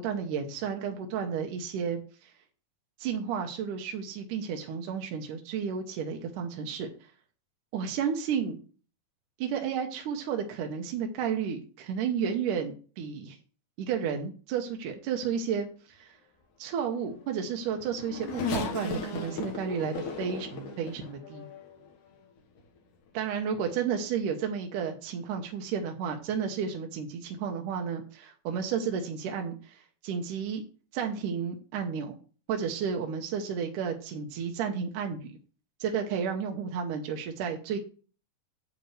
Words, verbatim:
不断的演算跟不断的一些进化输入数据，并且从中选求最优解的一个方程式。我相信一个 A I 出错的可能性的概率，可能远远比一个人做出决做出一些错误，或者是说做出一些误判断的可能性的概率来得非常非常的低。当然，如果真的是有这么一个情况出现的话，真的是有什么紧急情况的话呢，我们设置的紧急按紧急暂停按钮，或者是我们设置的一个紧急暂停暗语，这个可以让用户他们就是在最